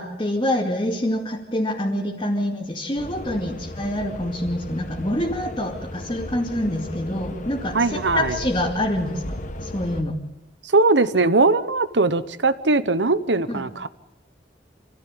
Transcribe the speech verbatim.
でいわゆる私の勝手なアメリカのイメージ、州ごとに違いあるかもしれないですけど、なんかウォルマートとかそういう感じなんですけど、なんかはい選択はい。肢があるんですか、そういうの。そうですね。ウォールマートはどっちかっていうと、なんていうのうん。かな、か、